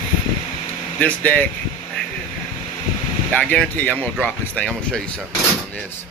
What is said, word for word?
This deck, I guarantee you I'm gonna drop this thing. I'm gonna show you something on this.